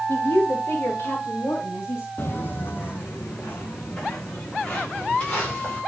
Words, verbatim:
He viewed the figure of Captain Norton as he...